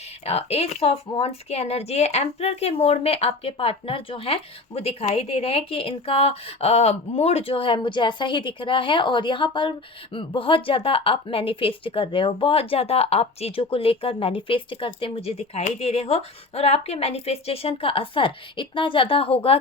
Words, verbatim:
S of wands की energy है। Emperor के मोड में आपके पार्टनर जो हैं वो दिखाई दे रहे हैं कि इनका मूड जो है मुझे ऐसा ही दिख रहा है, और यहाँ पर बहुत ज़्यादा आप मैनिफेस्ट कर रहे हो, बहुत ज़्यादा आप चीज़ों को लेकर मैनिफेस्ट करते मुझे दिखाई दे रहे हो, और आपके मैनिफेस्टेशन का असर इतना ज़्यादा होगा